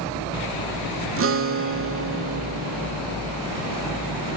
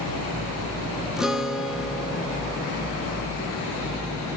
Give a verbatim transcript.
(no speech)